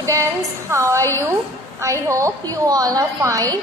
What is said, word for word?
Students, how are you? I hope you all are fine.